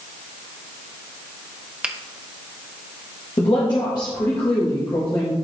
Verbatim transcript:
The blood drops pretty clearly proclaim